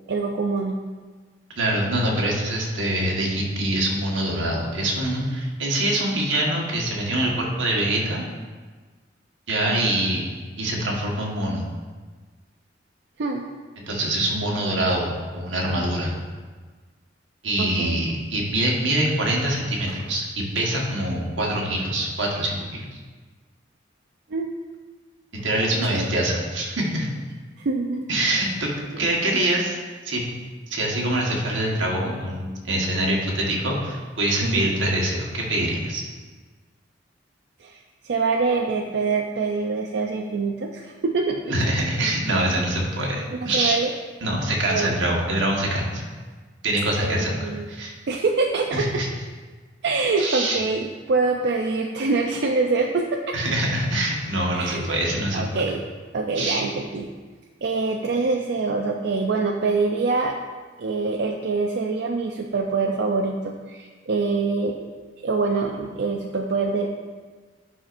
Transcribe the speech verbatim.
el Goku mono. Claro, no, no, pero este es este de G T, es un mono dorado. Es un, en sí es un villano que se metió en el cuerpo de Vegeta, ya, y, y se transformó en mono. Hmm, Entonces es un mono dorado con una armadura. ok. Y, y mide, mide cuarenta centímetros y pesa como cuatro kilos, cuatro o cinco kilos. Literal es una bestiaza. ¿Tú qué querías si, si así como en las esferas del dragón, un escenario hipotético, pudieses pedir tres deseos? ¿Qué pedirías? ¿Se vale de pedir, pedir deseos infinitos? No, eso no se puede. No se vale. No, se cansa el dragón, el dragón se cansa. Tiene cosas que hacer. Ok, puedo pedir tener cien deseos. No, no se puede, eso no se Ok, puede. ok, ya entendí. Eh, tres deseos, ok. Bueno, pediría eh, el que sería mi superpoder favorito. Eh, o bueno, el superpoder de